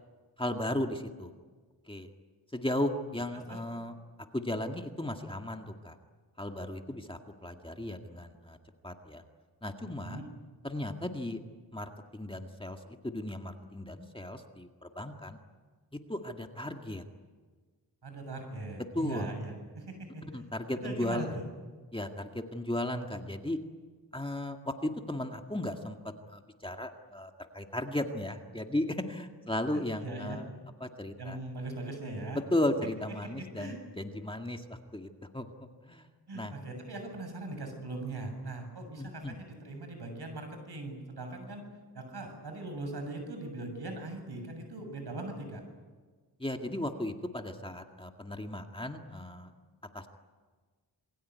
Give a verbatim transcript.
hal baru di situ. Oke, sejauh yang, eee, aku jalani itu masih aman tuh, Kak. Hal baru itu bisa aku pelajari ya dengan, eee, cepat ya. Nah, cuma ternyata di marketing dan sales itu, dunia marketing dan sales di perbankan itu ada target. Ada target, iya Betul. iya. Target Itu gimana penjualan. tuh? Ya, target penjualan, Kak. Jadi, eee, waktu itu temen aku nggak sempet, eee, bicara, eee, terkait target ya. Jadi selalu yang, Iya iya, eee, apa, yang cerita bagus-bagusnya ya. betul, cerita manis dan janji manis waktu itu. Nah, Oke, tapi aku penasaran nih Kak sebelumnya. Nah, kok bisa Kakaknya mhm, diterima di bagian marketing? Sedangkan kan Kakak tadi lulusannya itu di bagian I T, kan itu beda banget nih Kak? ya jadi waktu itu pada saat, eee, penerimaan, eee, atas